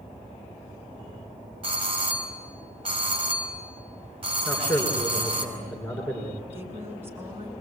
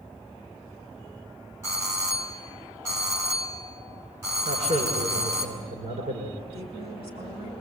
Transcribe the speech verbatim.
Not sure.